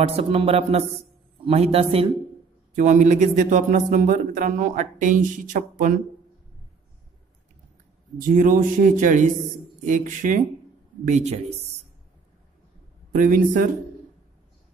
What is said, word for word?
WhatsApp number आपणास माहीत असेल किंवा मी लगेच देतो आपणास नंबर मित्रांनो, अठ्ठ्याऐंशी छप्पन झिरो शेहेचाळीस एकशे बेचाळीस. प्रवीण सर